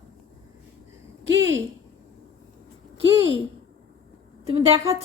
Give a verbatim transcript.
কি কি তুমি দেখাচ্ছ